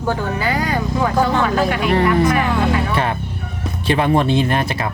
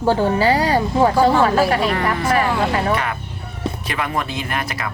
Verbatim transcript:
บ่โดนน้ำหวดก็หวดเลยก็ให้กลับมาเนาะค่ะเนาะครับคิดว่างวดนี้น่าจะกลับ